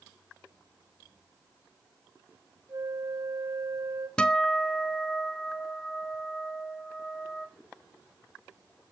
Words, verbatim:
(no speech)